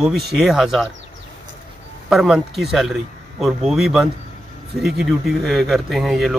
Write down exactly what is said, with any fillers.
वो भी छः हज़ार पर मंथ की सैलरी, और वो भी बंद, फ्री की ड्यूटी करते हैं ये लोग।